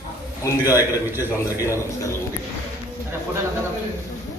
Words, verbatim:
ముందుగా ఇక్కడికి వచ్చేసి అందరికీ నమస్కారం అండి.